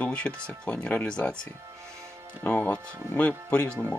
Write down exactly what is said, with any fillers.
долучитися в плані реалізації. От. Ми по-різному